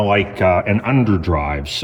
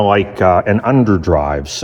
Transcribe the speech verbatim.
like uh, an underdrive.